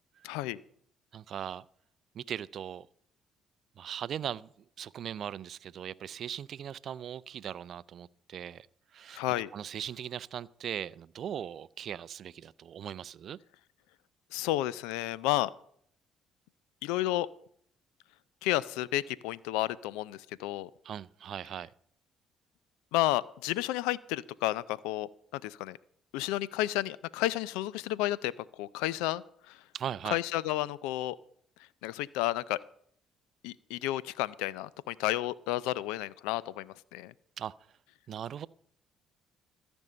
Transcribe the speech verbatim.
はい。なんか、見てると、ま、派手な側面もあるんですけど、やっぱり精神的な負担も大きいだろうなと思って、なんかこはい。の精神的な負担って、あの、どうケアすべきだと思います？そうですね、まあ、いろいろケアすべきポイントはあると思うんですけど、はん、はいはい。まあ、事務所に入ってるとか、なんかこう、なんていうんですかね、後ろに会社にあ、会社に所属してる場合だとやっぱこう会社はいはい。会社側のこう、なんかそういったなんか、い医療機関みたいなとこに頼らざるを得ないのかなと思いますね。あ、なるほ